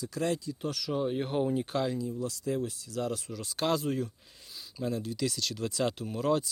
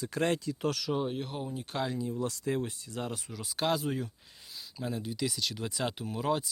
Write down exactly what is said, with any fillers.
В секреті, то, що його унікальні властивості, зараз розказую. У мене в дві тисячі двадцятому році